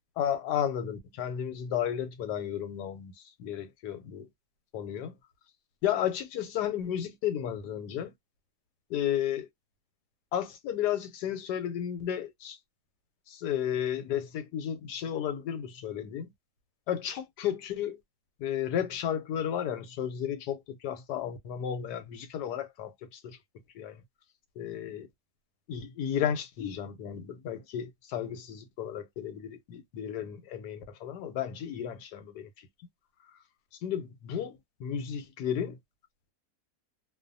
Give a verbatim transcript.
A- anladım. Kendimizi dahil etmeden yorumlamamız gerekiyor bu konuyu. Ya açıkçası hani müzik dedim az önce. Ee, Aslında birazcık senin söylediğinde e, destekleyecek bir şey olabilir bu söylediğin. Ya çok kötü e, rap şarkıları var yani sözleri çok kötü asla anlamı olmayan müzikal olarak da altyapısı da çok kötü yani. E, i- iğrenç diyeceğim yani belki saygısızlık olarak gelebilir birilerinin emeğine falan ama bence iğrenç yani bu benim fikrim. Şimdi bu müziklerin